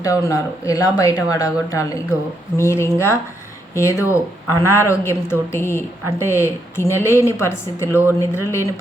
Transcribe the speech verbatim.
ఉన్నారు. ఎలా బయట పడగొట్టాలి? ఇగో మీరు ఇంకా ఏదో అనారోగ్యంతో అంటే తినలేని పరిస్థితిలో, నిద్రలేని